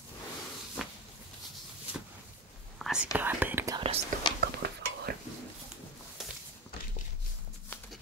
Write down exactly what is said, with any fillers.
Así que voy a pedir que abras tu boca, por favor.